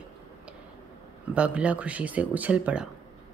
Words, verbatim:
बगला खुशी से उछल पड़ा।